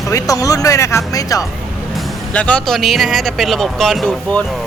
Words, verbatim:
สวิตช์ตรงรุ่นด้วยนะครับไม่เจาะแล้วก็ตัวนี้นะฮะจะเป็นระบบกรดูดบน